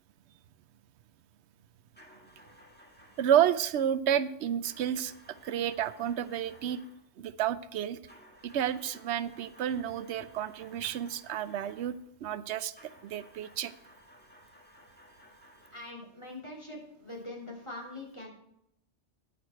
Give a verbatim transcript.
Roles rooted in skills create accountability without guilt. It helps when people know their contributions are valued, not just their paycheck. And mentorship within the family can